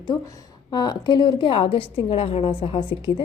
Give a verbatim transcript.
ಕೆಲವರಿಗೆ ಆಗಸ್ಟ್ ತಿಂಗಳ ಹಣ ಸಹ ಸಿಕ್ಕಿದೆ.